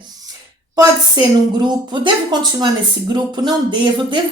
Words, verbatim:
Pode ser num grupo, devo continuar nesse grupo, não devo, devo